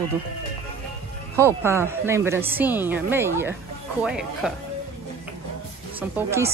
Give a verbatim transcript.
Tudo. Roupa, lembrancinha, meia, cueca. São pouquíssimas.